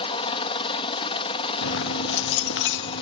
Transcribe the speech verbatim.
(no speech)